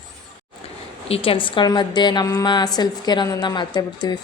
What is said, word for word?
ಈ ಕೆಲಸಗಳ ಮಧ್ಯೆ ನಮ್ಮ ಸೆಲ್ಫ್ ಕೇರ್ ಅನ್ನೋದನ್ನ ಮರ್ತೇ ಬಿಡ್ತೀವಿ.